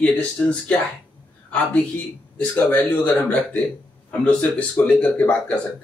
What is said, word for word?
ये डिस्टेंस क्या है। आप देखिए इसका वैल्यू अगर हम रखते, हम लोग सिर्फ इसको लेकर के बात कर सकते